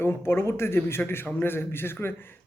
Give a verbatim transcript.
এবং পরবর্তী যে বিষয়টি সামনে এসে বিশেষ করে